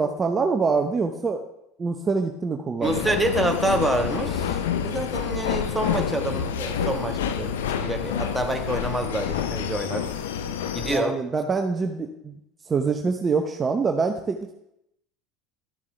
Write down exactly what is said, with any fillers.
Taraftarlar mı bağırdı yoksa Muslera gitti mi kullandı? Muslera diye taraftar bağırmış. Zaten yani son maç adam, son maç. Yani hatta belki oynamazlar yani, bence oynar. Gidiyor. Yani ben, bence bir sözleşmesi de yok şu anda. Belki teknik